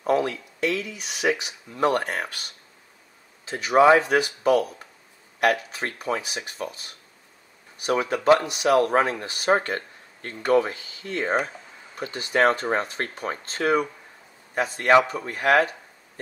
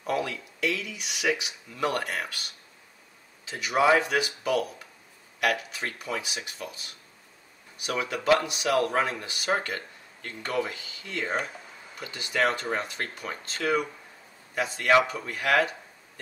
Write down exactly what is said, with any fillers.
only eighty-six milliamps to drive this bulb at three point six volts. So with the button cell running the circuit, you can go over here, put this down to around three point two. That's the output we had.